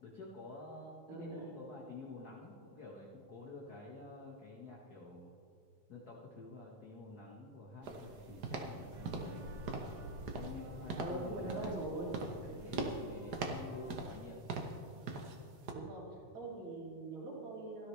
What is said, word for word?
Đợt trước có Tết Đến cũng có bài Tình Yêu Mùa Nắng cũng kiểu đấy, cũng cố đưa cái cái nhạc kiểu dân tộc các thứ vào Tình Yêu Mùa Nắng của hát. Không phải là rồi. Đúng rồi, tôi thì nhiều lúc tôi